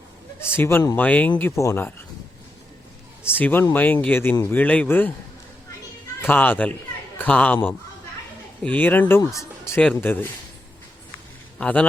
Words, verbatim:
சிவன் மயங்கி போனார். சிவன் மயங்கியதின் விளைவு காதல், காமம் இரண்டும் சேர்ந்தது. அதனால்